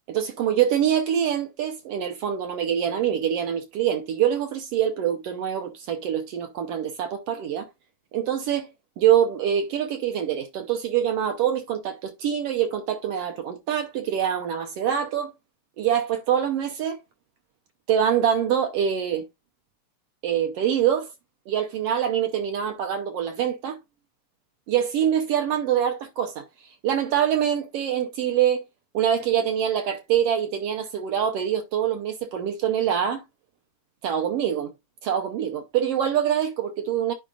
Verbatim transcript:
Entonces, como yo tenía clientes, en el fondo no me querían a mí, me querían a mis clientes. Y yo les ofrecía el producto nuevo, porque tú sabes que los chinos compran de sapos para arriba. Entonces, yo, eh, quiero que queréis vender esto. Entonces, yo llamaba a todos mis contactos chinos y el contacto me daba otro contacto y creaba una base de datos. Y ya después, todos los meses, te van dando eh, eh, pedidos y al final a mí me terminaban pagando por las ventas. Y así me fui armando de hartas cosas. Lamentablemente, en Chile, una vez que ya tenían la cartera y tenían asegurado pedidos todos los meses por mil toneladas, chao conmigo, chao conmigo. Pero yo igual lo agradezco porque tuve una